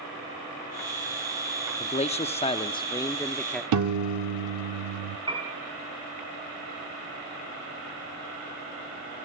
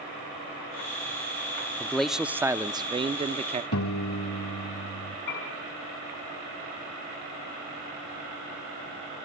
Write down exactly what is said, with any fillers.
A glacial silence reigned in the capital.